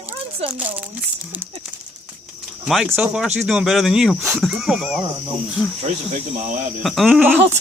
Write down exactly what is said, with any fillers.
Lots of unknowns. Mike, so far she's doing better than you. Who pulled a lot of unknowns? Teresa picked them all out, didn't she?